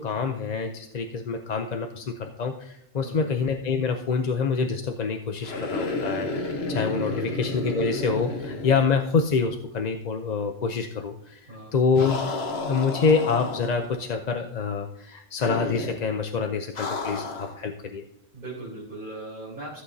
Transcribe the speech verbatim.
काम है, जिस तरीके से मैं काम करना पसंद करता हूँ, उसमें कहीं न कहीं मेरा फ़ोन जो है मुझे डिस्टर्ब करने की कोशिश कर रहा होता है। चाहे वो नोटिफ़िकेशन की वज़ह से हो या मैं खुद से ही उसको करने की को अ, कोशिश करूँ। तो मुझे आप ज़रा कुछ अगर अ, सलाह दे सकें, मशवरा दे सकें तो प्लीज़ आप हेल्प करिए। बिल्कुल, बिल्कुल। अ, मैं आपसे